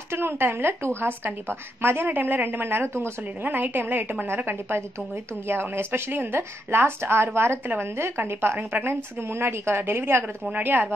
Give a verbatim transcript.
Afternoon டைமில் two hours கண்டிப்பாக, மதியான டைமில் ரெண்டு மணி நேரம் தூங்க சொல்லிடுங்க, நைட் டைமில் எட்டு மணி நேரம் கண்டிப்பாக இது தூங்கி தூங்கி ஆகணும். எஸ்பெஷலி வந்து லாஸ்ட் ஆறு வாரத்தில் வந்து கண்டிப்பாக நீங்கள் ப்ரெக்னன்சிக்கு முன்னாடி டெலிவரி ஆகிறதுக்கு முன்னாடி ஆறு